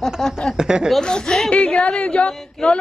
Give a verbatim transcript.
Yo no sé. Y Gladys, yo no lo